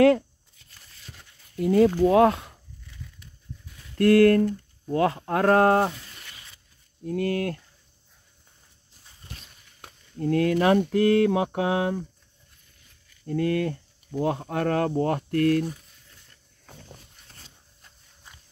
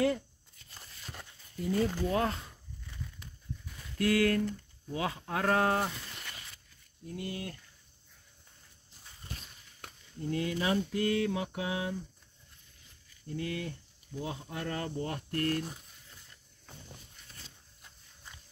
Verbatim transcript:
ini buah tin, buah ara, ini ini nanti makan, ini buah ara, buah tin.